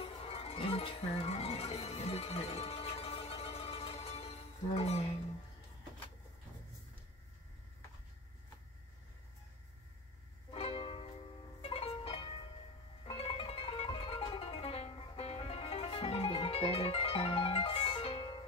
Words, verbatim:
internally indicate bringing finding better paths